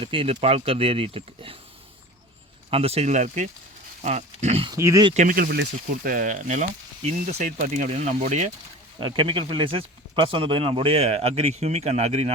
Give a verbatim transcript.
இருக்குது. இது பால் கருது ஏறிட்டு இருக்குது, அந்த சைடில் இருக்குது. இது கெமிக்கல் ஃபெர்டிலைசர்ஸ் கொடுத்த நிலம். இந்த சைடு பார்த்திங்க அப்படின்னா நம்மளுடைய கெமிக்கல் ஃபெர்டிலைசர்ஸ் ப்ளஸ் வந்து பார்த்திங்கன்னா நம்மளுடைய அக்ரி ஹியூமிக் அண்ட் அக்ரி